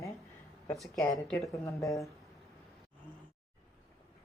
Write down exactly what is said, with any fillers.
കുറച്ച് ക്യാരറ്റ് എടുക്കുന്നുണ്ട്.